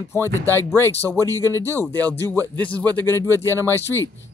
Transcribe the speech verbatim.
point the dike breaks. So what are you going to do? They'll do what, this is what they're going to do at the end of my street.